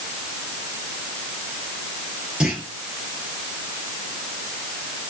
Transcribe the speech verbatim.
(no speech)